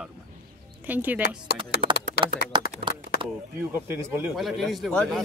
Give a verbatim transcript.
Thank you Dai.